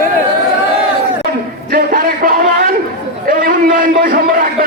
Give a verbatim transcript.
যে তারেক রহমান এই উন্নয়ন বৈষম্য রাখবে।